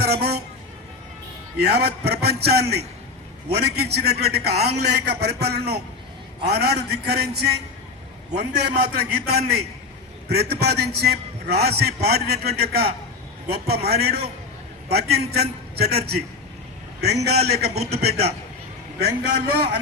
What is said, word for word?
యావత్ ప్రపంచాన్ని వణికించినటువంటి ఆంగ్లేయ పరిపాలనను ఆనాడు ధిక్కరించి వందే మాతరం గీతాన్ని ప్రతిపాదించి రాసి పాడినటువంటి ఒక గొప్ప మహనీయుడు బంకిం చంద్ర చటర్జీ. బెంగాల్ యొక్క ముద్దు బిడ్డ. బెంగాల్లో